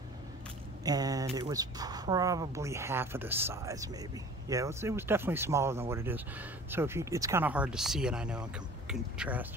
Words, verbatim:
and it was probably half of this size, maybe. Yeah, it was, it was definitely smaller than what it is. So if you, it's kind of hard to see it, I know, in contrast.